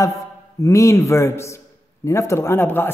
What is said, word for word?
mean verbs. لنفترض أنا أبغى